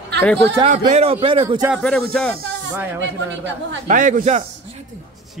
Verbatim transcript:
Pero escuchá, pero, pero, escuchá, pero, escuchá. Vaya, a ver si la verdad. Vaya, escuchá.